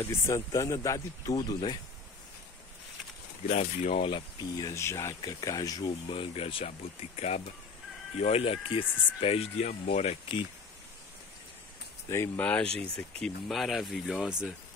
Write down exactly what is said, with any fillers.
De Santana dá de tudo, né? Graviola, pinha, jaca, caju, manga, jabuticaba. E olha aqui esses pés de amora aqui. Né? Imagens aqui maravilhosas